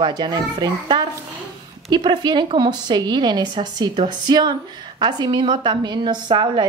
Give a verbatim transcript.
vayan a enfrentar y prefieren como seguir en esa situación. Asimismo también nos habla